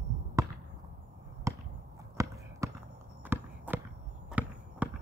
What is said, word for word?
(no speech)